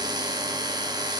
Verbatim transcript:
(no speech)